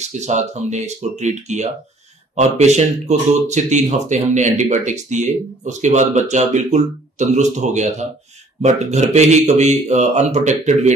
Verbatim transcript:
के साथ हमने इसको ट्रीट किया और पेशेंट को दो से तीन हफ्ते हमने एंटीबायोटिक्स दिए। उसके बाद बच्चा बिल्कुल तंदुरुस्त हो गया था, बट घर पे ही कभी अनप्रोटेक्टेड